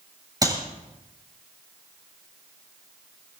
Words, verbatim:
(no speech)